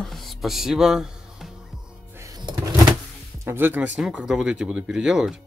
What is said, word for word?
Спасибо. Обязательно сниму, когда вот эти буду переделывать.